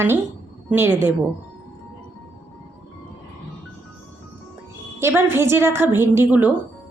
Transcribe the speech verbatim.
আমি নেড়ে দেব। এবার ভেজে রাখা ভেন্ডিগুলো